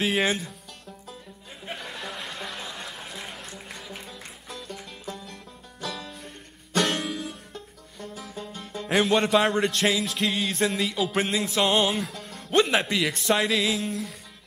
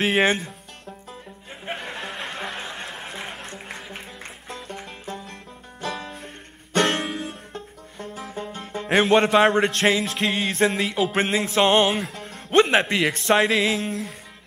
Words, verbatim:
The end. And what if I were to change keys in the opening song? Wouldn't that be exciting?